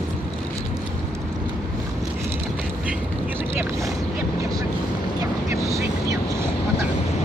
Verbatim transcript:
Ниже крепче, крепче, крепче, крепче, крепче, вот так.